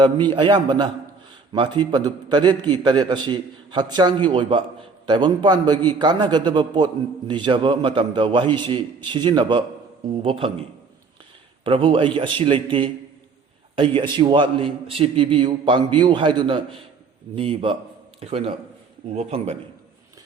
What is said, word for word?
mi ayambana mathi pandup taret ki taret asi hakchang gi oiba taibang pan bagi kana gadaba pot nijaba matamda wahi si sijinaba uba phangi Prabhu ai asi leite ai asi watli asi pibiu pangbiu haiduna niba ekhona uba phangbani